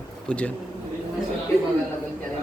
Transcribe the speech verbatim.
पूजन